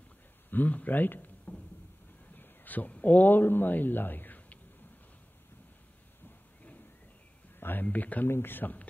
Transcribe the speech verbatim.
Hmm? Right? So all my life I am becoming something.